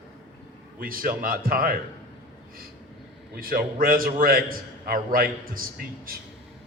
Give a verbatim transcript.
We shall not tire. We shall resurrect our right to speech.